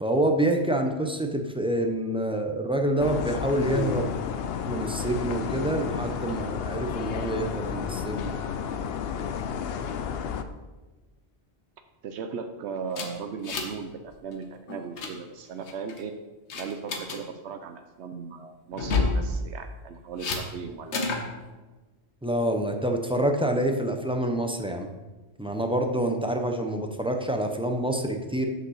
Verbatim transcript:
فهو بيحكي عن قصة الف... إن الراجل ده بيحاول يهرب من السجن وكده لحد ما عرف إن هو يهرب من السجن. انت شكلك آه، راجل مجنون بالافلام الاجنبي وكده، بس انا فاهم ايه، بقالي فتره كده بتفرج على افلام آه، مصري بس، يعني كان حوالي شهرين ولا حاجه. لا والله، طب اتفرجت على ايه في الأفلام المصري يا عم؟ ما أنا برضو أنت عارف عشان ما بتفرجش على أفلام مصري كتير،